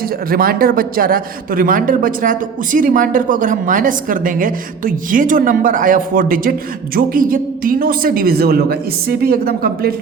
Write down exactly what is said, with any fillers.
reminder बच जा रहा है, तो रिमाइंडर बच रहा है तो उसी रिमाइंडर को अगर हम माइनस कर देंगे तो ये जो नंबर आया फोर डिजिट जो कि ये तीनों से डिविजिबल होगा, इससे भी एकदम कंप्लीट